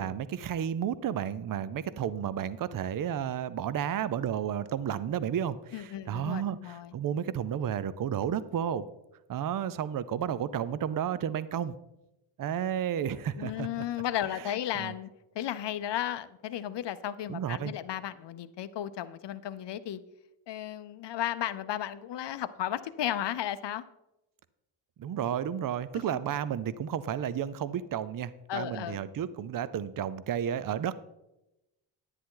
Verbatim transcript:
là mấy cái khay mút đó bạn, mà mấy cái thùng mà bạn có thể, ơ, bỏ đá, bỏ đồ vào tông lạnh đó, bạn biết hông? Ừm, ừm, đúng rồi, Đó, đúng rồi. cổ mua mấy cái thùng đó về rồi cổ đổ đất vô, đó, xong rồi cổ bắt đầu cổ trồng ở trong đó ở trên ban công. Ấy. Ừm, bắt đầu là thấy là Ừm. thấy là hay rồi đó. Thế thì không biết là sau khi mà Đúng bạn với rồi. lại ba bạn mà nhìn thấy cô trồng ở trên ban công như thế thì, ờ, hai ba bạn và ba bạn cũng đã học hỏi bắt chước theo hả, hay là sao? Đúng rồi, đúng rồi, tức là ba mình thì cũng không phải là dân không biết trồng nha, ba Ờ, mình thì ờ. hồi trước cũng đã từng trồng cây ở ở đất.